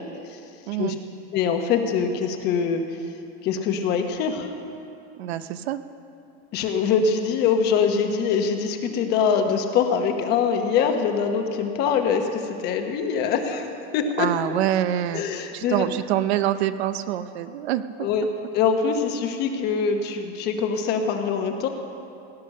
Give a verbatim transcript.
Je me suis Mmh. dit: «Mais en fait, heu, qu'est-ce que qu'est-ce que je dois écrire?» Bah, c'est ça. Je je me suis dit: «Oh» genre j'ai dit j'ai discuté d'un de sport avec un hier, il y en a un autre qui me parle, est-ce que c'était à lui, heu? Ah ouais, tu t'en tu t'en mêles dans tes pinceaux, en fait. Ouais et en plus, il suffit que tu tu aies commencé à parler en même temps